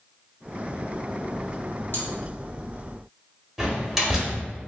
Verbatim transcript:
(no speech)